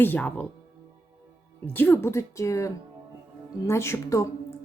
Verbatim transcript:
диявол. Діви будуть начебто